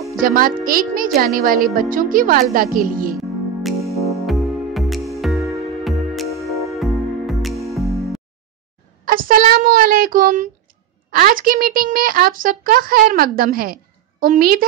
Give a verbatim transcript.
जमात एक में जाने वाले बच्चों की वालिदा के लिए। अस्सलामुअलैकुम। आज की मीटिंग में आप सबका खैर मकदम है। उम्मीद